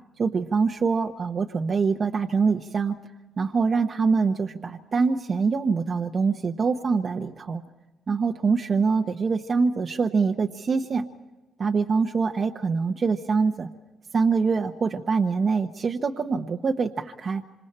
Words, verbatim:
就比方说，呃，我准备一个大整理箱，然后让他们就是把当前用不到的东西都放在里头，然后同时呢，给这个箱子设定一个期限。打比方说，哎，可能这个箱子三个月或者半年内其实都根本不会被打开，